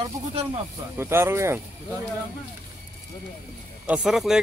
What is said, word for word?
Bu ko'tarmabsan. Ko'tarilgan. Isiriq